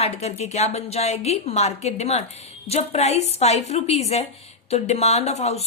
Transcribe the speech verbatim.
Add करके क्या बन जाएगी, मार्केट डिमांड। जब प्राइस फाइव रुपीज है तो डिमांड ऑफ हाउस